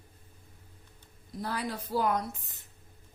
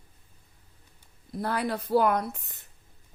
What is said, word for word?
Nine of Wands.